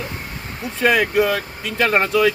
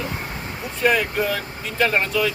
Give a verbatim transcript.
खुबशे एक तीन चार जाणांचो एक